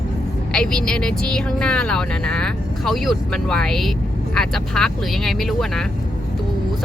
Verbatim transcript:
ไอวินเอเนอร์จีข้างหน้าเรานะนะเขาหยุดมันไว้อาจจะพักหรือยังไงไม่รู้อะนะ